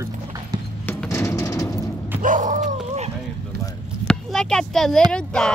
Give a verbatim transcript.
Look at the little dog.